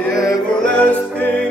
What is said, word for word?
everlasting.